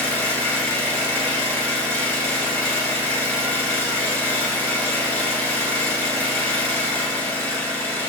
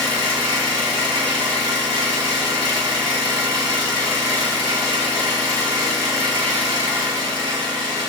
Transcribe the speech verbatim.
(no speech)